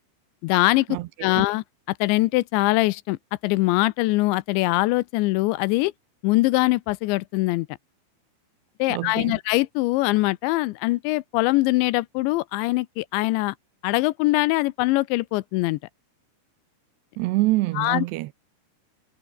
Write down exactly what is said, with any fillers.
దానికి ఓకే. కూడా అతడంటే చాలా ఇష్టం. అతడి మాటలను, అతడి ఆలోచనలు అది ముందుగానే పసిగడుతుందంట. అంటే ఓకే. ఆయన రైతు అనమాట. అంటే పొలం దున్నేటప్పుడు ఆయనకి ఆయన అడగకుండానే అది పనిలోకెళ్ళిపోతుందంట. హ్మ్. ఆ! ఓకే.